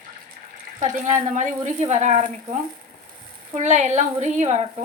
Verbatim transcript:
பார்த்தீங்களா இந்த மாதிரி உருகி வர ஆரம்பிக்கும். ஃபுல்லாக எல்லாம் உருகி வரட்டும்.